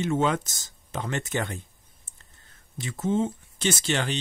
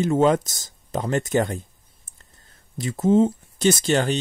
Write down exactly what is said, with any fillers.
watts par mètre carré. Du coup, qu'est-ce qui arrive?